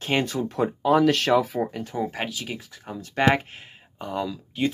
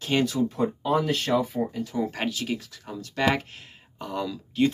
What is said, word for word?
canceled, put on the shelf for until Patty Cakes comes back. Um, do you